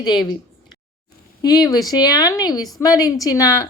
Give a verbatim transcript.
దేవి ఈ విషయాన్ని విస్మరించిన